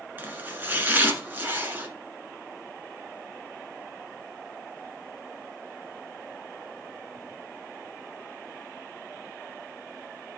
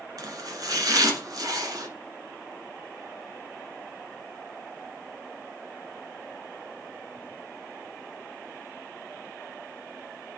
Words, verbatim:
(no speech)